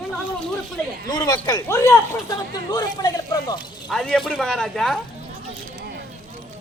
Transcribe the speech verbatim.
நூறு பிள்ளைகள் நூறு மக்கள் ஒரே பிரசவத்தில் நூறு பிள்ளைகள் பிறந்தோம். அது எப்படி மகாராஜா?